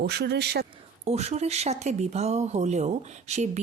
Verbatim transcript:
অসুরের সাথে অসুরের সাথে বিবাহ হলেও সে